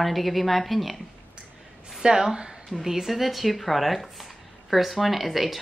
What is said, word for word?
I wanted to give you my opinion. So these are the two products. First one is a